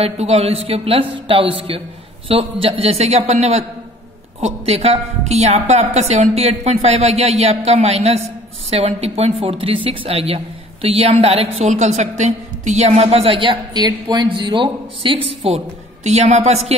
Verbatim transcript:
To का whole square plus tau square. सो जैसे कि अपन ने देखा कि यहाँ पर आपका अठहत्तर पॉइंट फाइव आ गया, ये आपका minus seventy point four three six आ गया। तो ये हम डायरेक्ट सोल्व कर सकते हैं। तो ये हमारे पास आ गया eight point zero six four. तो ये हमारे पास क्या